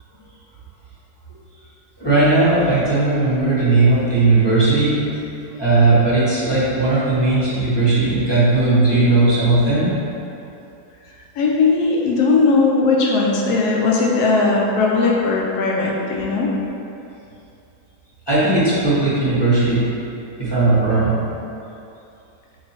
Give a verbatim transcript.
Right now, I don't remember the name of the university, uh, but it's like one of the main university in Cancun. Do you know some of them? I really don't know which ones. Uh, was it uh, public or private? Do you know? I think it's public university, if I'm not wrong.